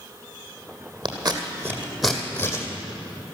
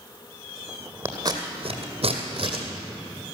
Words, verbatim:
(no speech)